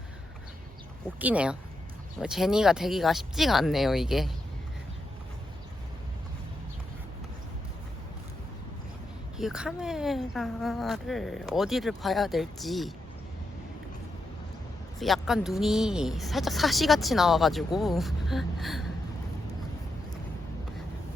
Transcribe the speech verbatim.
웃기네요. 제니가 되기가 쉽지가 않네요, 이게. 이 카메라를 어디를 봐야 될지 약간 눈이 살짝 사시같이 나와가지고